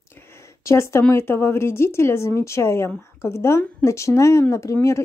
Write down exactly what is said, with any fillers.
Часто мы этого вредителя замечаем, когда начинаем, например,